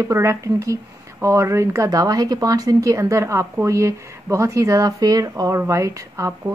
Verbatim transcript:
product इनकी, और इनका दावा है कि पाँच दिन के अंदर आपको ये बहुत ही ज़्यादा फेयर और वाइट आपको